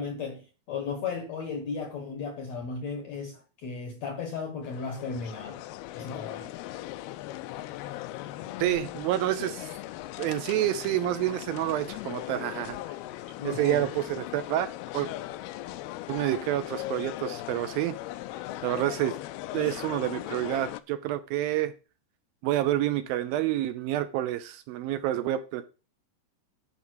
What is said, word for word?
realmente, o no fue hoy en día como un día pesado, más bien es que está pesado porque no lo has terminado, ¿no? Sí, bueno, ese es, en sí, sí, más bien ese no lo he hecho como tal. Ese ya lo puse en reserva, me dediqué a otros proyectos, pero sí, la verdad es, es uno de mis prioridades. Yo creo que voy a ver bien mi calendario y miércoles, el miércoles voy a